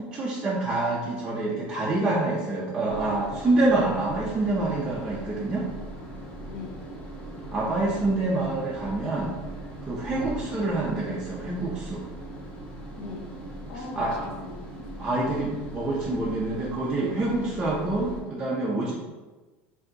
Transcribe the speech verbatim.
속초시장 가기 전에 이렇게 다리가 하나 있어요. 아, 순대마을, 아바이 순대마을인가가 있거든요. 아바이 순대마을에 가면 그 회국수를 하는 데가 있어요. 회국수. 아, 아이들이 먹을지 모르겠는데 거기 회국수하고 그 다음에 오지